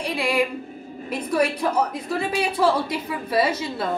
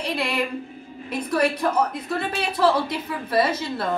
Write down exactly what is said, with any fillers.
in him. It's going to, it's going to be a total different version though.